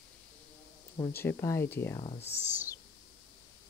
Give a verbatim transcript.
un cheap ideas.